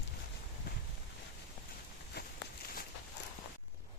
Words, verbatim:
(no speech)